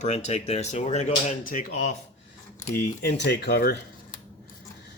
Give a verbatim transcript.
intake there. So we're going to go ahead and take off the intake cover.